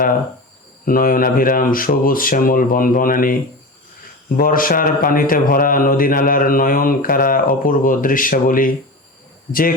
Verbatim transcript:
নয়নাভিরাম সবুজ শ্যামল বনবনানী, বর্ষার পানিতে ভরা নদী নালার নয়ন কারা অপূর্ব দৃশ্যাবলী, যে